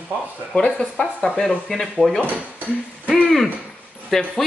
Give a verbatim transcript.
Pasta. Por eso es pasta, pero tiene pollo. Mm, te fui.